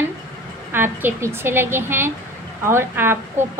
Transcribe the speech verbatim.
आपके पीछे लगे हैं और आपको